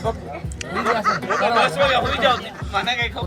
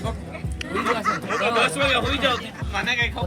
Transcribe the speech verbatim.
બીજું દસ વાગે હોઈ જાવ ખાના કઈ ખાવ